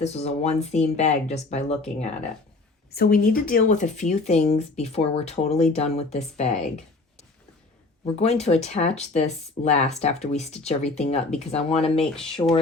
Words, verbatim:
this was a one seam bag just by looking at it. So we need to deal with a few things before we're totally done with this bag. We're going to attach this last after we stitch everything up because I want to make sure